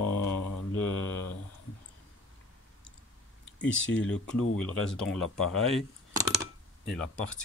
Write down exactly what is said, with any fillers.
le ici le clou il reste dans l'appareil et la partie